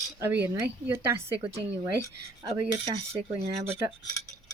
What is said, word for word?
अब हेर्नु है यो टाँसेको चाहिँ नि हो है। अब यो टाँसेको यहाँबाट